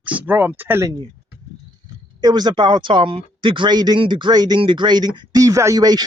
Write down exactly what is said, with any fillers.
bro, I'm telling you. It was about um degrading, degrading, degrading, devaluation